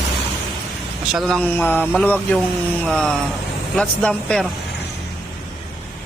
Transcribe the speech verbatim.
Masyado nang uh, maluwag yung uh, clutch damper.